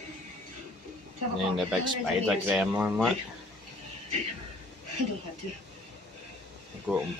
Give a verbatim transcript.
And the big spider gremlin, look. I don't have to. Go and